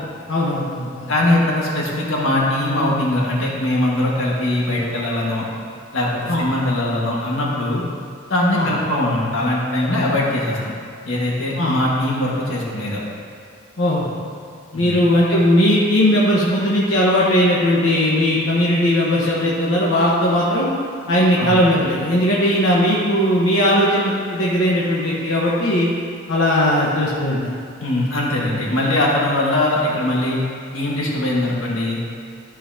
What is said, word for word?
అవును. కానీ ఎప్పుడైనా స్పెసిఫిక్‌గా మా టీమ్ ఔటింగ్ అంటే మేమందరం కలిపి బయటికెళ్ళాలనో, లేకపోతే ఆ! సినిమాకెళ్ళాలనో అన్నప్పుడు దాన్ని కలుపుకోమనమాట. అలాంటి టైంలో అవాయిడ్ చేసేస్తాం. ఏదైతే ఆ! మా టీమ్ వరకు చేసుకునేదో. ఓహో! మీరు అంటే మీ టీమ్ మెంబర్స్ ముందు నుంచి అలవాటు అయినటువంటి మీ కమ్యూనిటీ మెంబర్స్ ఎవరైతే ఉన్నారో వాళ్ళతో మాత్రం ఆయన్ని అవును. కలవనివ్వలేదు. ఎందుకంటే ఈయన మీకు మీ ఆలోచనలకు దగ్గరైనటువంటి వ్యక్తి కాబట్టి అలా చేస్తూ ఉంటారు. హ్మ్. అంతేనండి. మళ్ళీ అతని వల్ల ఇక్కడ మళ్ళీ టీమ్ డిస్టర్బ్ అయిందనుకోండి